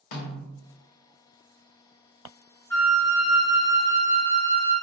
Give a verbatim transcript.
(no speech)